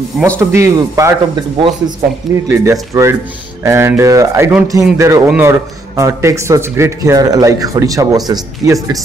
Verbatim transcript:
Most of the part of that boss is completely destroyed, and uh, I don't think their owner uh, takes such great care like Odisha bosses. Yes, it's